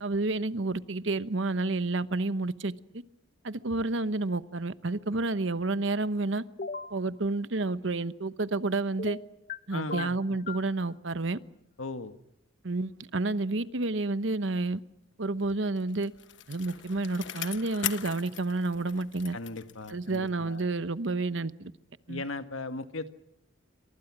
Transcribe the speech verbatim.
அதுவே எனக்கு உறுத்திக்கிட்டே இருக்குமா, அதனால எல்லா பணியும் முடிச்சு வச்சுட்டு, அதுக்கப்புறம் தான் வந்து நம்ம உட்காருவேன். அதுக்கப்புறம் அது எவ்வளோ நேரம் வேணா போகட்டுன்ட்டு நான் விட்டுருவேன். என் தூக்கத்த கூட வந்து நான் ஆ. தியாகம் பண்ணிட்டு கூட நான் உட்காருவேன். ஓ! ம். ஆனா இந்த வீட்டு வேலைய வந்து நான் ஒருபோதும் அது வந்து அதுவும் முக்கியமா என்னோட குழந்தைய வந்து கவனிக்காமலாம் நான் விடமாட்டேங்க. கண்டிப்பா, அதுக்கு தான் நான் கண்டிப்பா. வந்து ரொம்பவே நினச்சுக்கிட்டு இருக்கேன். ம். ஏன்னா, இப்ப முக்கிய